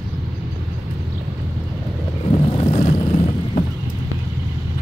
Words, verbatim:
(no speech)